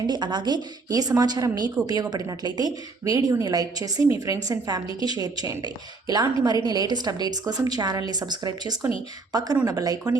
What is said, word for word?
అండి. అలాగే ఈ సమాచారం మీకు ఉపయోగపడినట్లయితే వీడియోని లైక్ చేసి మీ ఫ్రెండ్స్ అండ్ ఫ్యామిలీకి షేర్ చేయండి. ఇలాంటి మరిన్ని లేటెస్ట్ అప్డేట్స్ కోసం ఛానల్ని సబ్స్క్రైబ్ చేసుకుని పక్కన ఉన్న బెల్ ఐకాన్ని